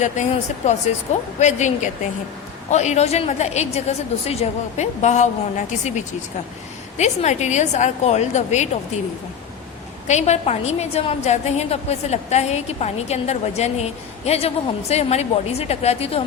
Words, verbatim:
जाते हैं उसे प्रोसेस को वेदरिंग कहते हैं। और इरोजन मतलब एक जगह से दूसरी जगह पे बहाव होना किसी भी चीज़ का। This materials are called the weight of the river. कई बार पानी में जब आप जाते हैं तो आपको ऐसा लगता है कि पानी के अंदर वजन है, या जब वो हमसे हमारी बॉडी से टकराती है तो